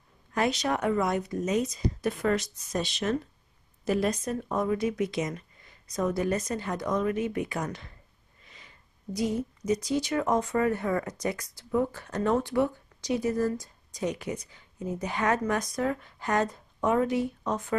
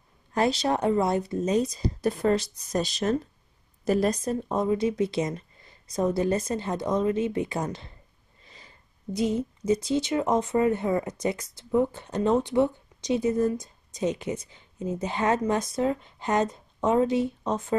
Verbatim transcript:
Aisha arrived late the first session. The lesson already began. So the lesson had already begun. D. The teacher offered her a textbook, a notebook. She didn't take it. And the headmaster had already offered